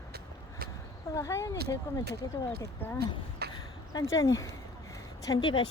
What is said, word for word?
와, 하연이 될 거면 되게 좋아하겠다. 완전히 잔디밭이